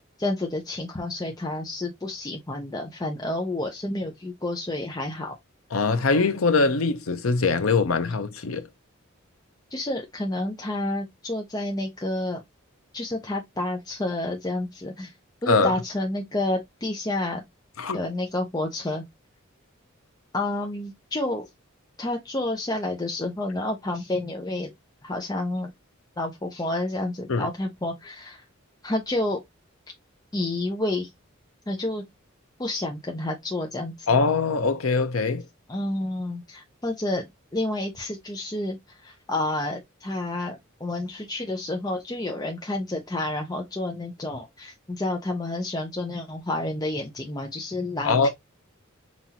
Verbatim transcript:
这样子的情况，所以他是不喜欢的。反而我是没有遇过，所以还好。啊，他遇过的例子是怎样的？我蛮好奇的。就是可能他坐在那个，就是他搭车这样子，不是搭嗯车那个地下的那个火车，嗯，就他坐下来的时候，然后旁边有位好像老婆婆这样子，老嗯太婆，她就移位，她就不想跟他坐这样子。哦，OK OK。嗯，或者另外一次就是，呃，他我们出去的时候，就有人看着他，然后做那种，你知道他们很喜欢做那种华人的眼睛嘛，就是 like 哦